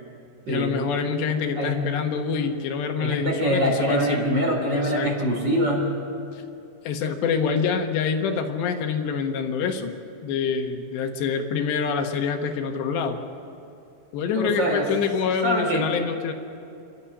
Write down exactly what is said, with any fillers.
Y a lo mejor hay mucha gente que está hay, esperando, uy, quiero verme la edición, entonces va al cine. Primero quieren ver exclusiva. Exacto, pero igual ya, ya hay plataformas que están implementando eso, de, de acceder primero a las series antes que en otros lados. Igual yo creo que es cuestión de cómo va a evolucionar la industria.